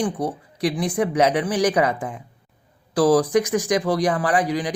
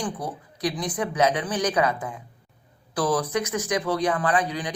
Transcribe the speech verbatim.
को किडनी से ब्लैडर में लेकर आता है। तो सिक्स्थ स्टेप हो गया हमारा यूरिनरी